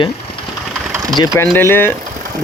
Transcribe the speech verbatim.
যে প্যান্ডেলে